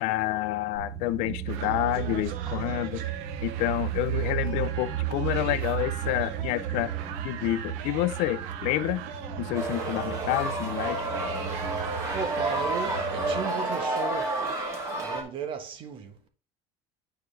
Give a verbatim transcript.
a também estudar de vez em quando. Então, eu relembrei um pouco de como era legal essa minha época de vida. E você, lembra do seu ensino fundamental, ensino médio? Pô, cara, eu tinha um professor, o nome dele era Silvio.